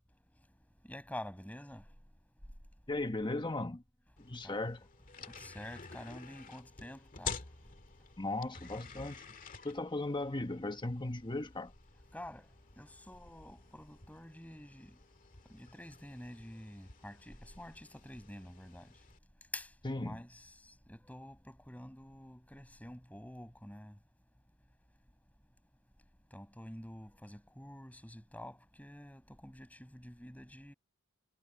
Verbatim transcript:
E aí, cara, beleza? E aí, beleza, mano? Tudo certo. Tudo certo, caramba, em quanto tempo, cara? Nossa, bastante. O que você tá fazendo da vida? Faz tempo que eu não te vejo, cara. Cara, eu sou produtor de, de, de três D, né? De arti eu sou um artista três D, na verdade. Sim. Mas eu tô procurando crescer um pouco, né? Então tô indo fazer cursos e tal, porque eu tô com o objetivo de vida de